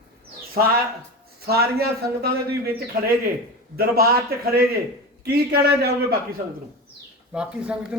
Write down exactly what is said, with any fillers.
ਸਾਰੀਆਂ ਸੰਗਤਾਂ ਦੇ ਤੁਸੀਂ ਵਿੱਚ ਖੜੇ ਜੇ, ਦਰਬਾਰ 'ਚ ਖੜੇ ਜੇ, ਕੀ ਕਹਿਣਾ ਚਾਹੋਗੇ ਬਾਕੀ ਸੰਗਤ ਨੂੰ? ਬਾਕੀ ਸੰਗਤ